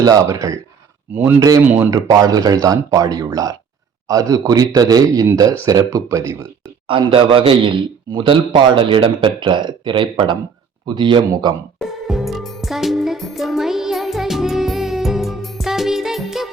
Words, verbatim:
அவர்கள் மூன்றே மூன்று பாடல்கள் தான் பாடியுள்ளார். அது குறித்ததே இந்த சிறப்பு பதிவு. அந்த வகையில் முதல் பாடல் இடம்பெற்ற திரைப்படம் புதிய முகம்.